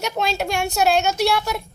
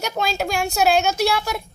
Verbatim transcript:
के पॉइंट में आंसर आएगा। तो यहाँ पर